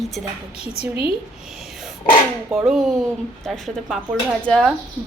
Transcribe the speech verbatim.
এই যে দেখো খিচুড়ি ও গরম, তার সাথে পাঁপড় ভাজা,